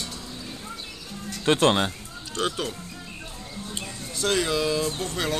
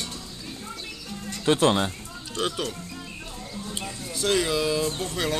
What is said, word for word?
To je to, ne? To je to. Sej, uh, boh ve,